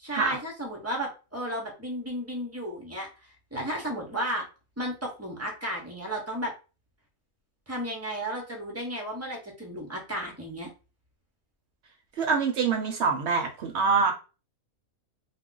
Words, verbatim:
ใช่ ค่ะถ้าสมมติว่าแบบเออเราแบบบินบินบินอยู่อย่างเงี้ยแล้วถ้าสมมติว่ามันตกหลุมอากาศอย่างเงี้ยเราต้องแบบทำยังไงแล้วเราจะรู้ได้ไงว่าเมื่อไหร่จะถึงหลุมอากาศอย่างเงี้ยคือเอาจริงๆมันมีสองแบบคุณอ้อ